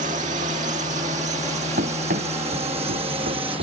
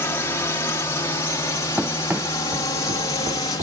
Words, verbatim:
(no speech)